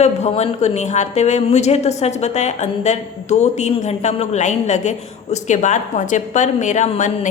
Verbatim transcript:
भवन को निहारते हुए। मुझे तो सच बताया अंदर दो तीन घंटा हम लोग लाइन लगे, उसके बाद पहुँचे, पर मेरा मन नहीं